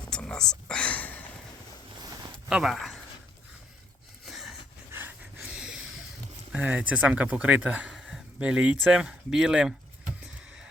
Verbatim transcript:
Тут у нас... Опа! Ця самка покрита белійцем білим.